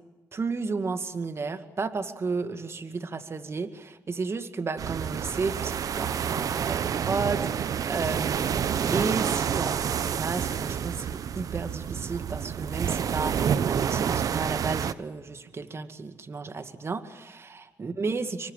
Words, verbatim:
plus ou moins similaire, pas parce que je suis vite rassasiée, mais c'est juste que, bah, comme on le sait, tout ce qui est prod, euh, et si t'es en masse, franchement, c'est hyper difficile parce que même si pas, à la base, euh, je suis quelqu'un qui, qui mange assez bien, mais si tu